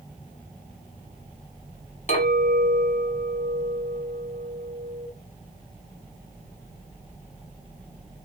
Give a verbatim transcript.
(no speech)